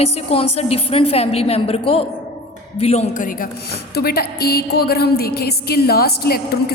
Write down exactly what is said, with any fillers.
इससे कौन सा डिफरेंट फैमिली मेम्बर को बिलोंग करेगा। तो बेटा ए को अगर हम देखें, इसके लास्ट इलेक्ट्रॉन